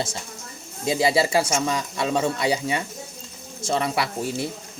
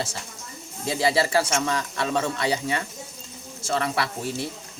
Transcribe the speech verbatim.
Dia diajarkan sama almarhum ayahnya, seorang paku ini.